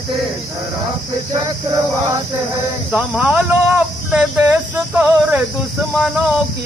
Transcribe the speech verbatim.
शराब चक्रवात है। संभालो अपने देश को रे दुश्मनों की